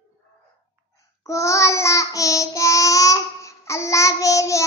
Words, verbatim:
को अल्लाह एक है, अल्लाह मेरे